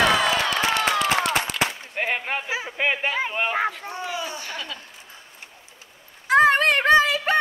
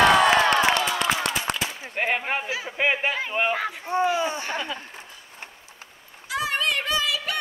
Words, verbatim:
They have not been prepared that well.